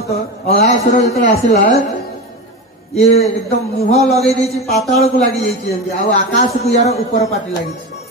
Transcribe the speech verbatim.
अहासुर जो आसला ये एकदम मुह लगे पाताल को लगी आकाश को यार ऊपर पार्टी लगी